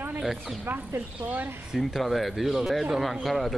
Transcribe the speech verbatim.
Ecco. Si batte il cuore. Si intravede, io lo vedo, ma ancora la